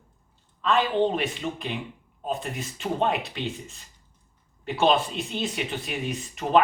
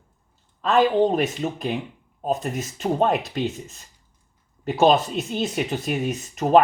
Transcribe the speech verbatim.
I always looking after these two white pieces because it's easier to see these two white